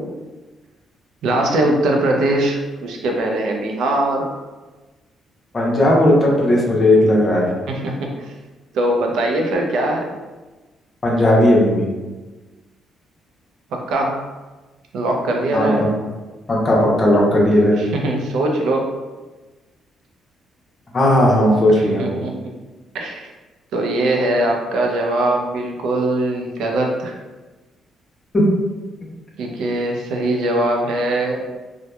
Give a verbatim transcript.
Last है उत्तर प्रदेश, उसके पहले है बिहार। पंजाब और उत्तर प्रदेश मुझे एक लग रहा है। तो बताइए फिर क्या है। पंजाबी है मूवी। पक्का लॉक कर दिया हाँ जाए। प- पक्का पक्का लॉक कर दिया जाए। सोच लो। हाँ हाँ हाँ सोच लिया। तो ये है आपका जवाब बिल्कुल गलत, क्योंकि सही जवाब है